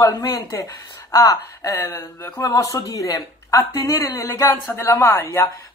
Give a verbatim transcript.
ugualmente a, eh, come posso dire, a tenere l'eleganza della maglia,